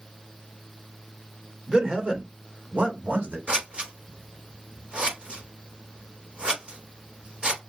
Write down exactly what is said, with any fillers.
Good heaven, what was it?